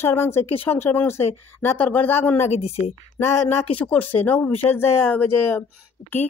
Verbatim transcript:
সংসার ভাঙছে কি সংসার ভাঙছে না তোর ঘরে আগুন লাগিয়ে দিছে না না কিছু করছে নব বিষয়ে যায় ওই যে কি